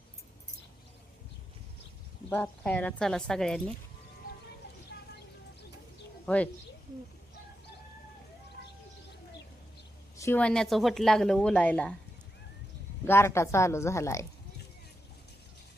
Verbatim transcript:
भात खायला चला सगळ्यांनी. होय, शिवण्याचं होट लागलं ओलायला, गारटा चालू झालाय.